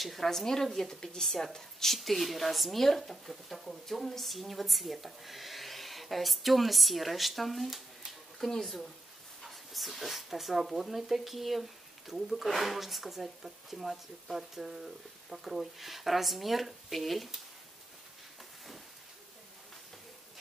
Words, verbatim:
Их размеры где-то пятьдесят четыре размер, такого, такого темно-синего цвета. Темно-серые штаны. К низу свободные такие, трубы, как бы можно сказать, под, тематику, под э, покрой. Размер L.